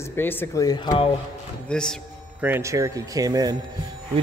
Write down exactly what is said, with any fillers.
This is basically how this Grand Cherokee came in. We